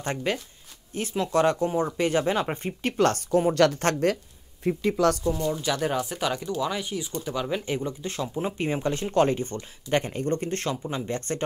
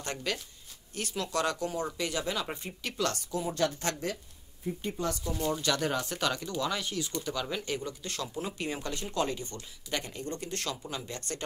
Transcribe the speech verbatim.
থাকবে স্মোক করা কোমর পেয়ে যাবেন আপনার ফিফটি প্লাস কোমর যাদের থাকবে ফিফটি প্লাস কোমর যাদের আছে তারা কিন্তু অনায়াসে ইউজ করতে পারবেন। এগুলো কিন্তু সম্পূর্ণ প্রিমিয়াম কালেকশন কোয়ালিটি ফুল। দেখেন এগুলো কিন্তু সম্পূর্ণ আমি ব্যাক সাইড